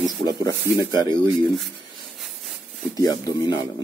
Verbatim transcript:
musculatura fină care îi în cutia abdominală.